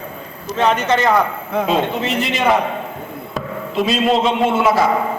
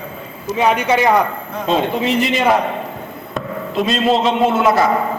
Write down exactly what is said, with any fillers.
तुम्ही अधिकारी आहात आणि तुम्ही इंजिनियर आहात, तुम्ही मोगम बोलू नका.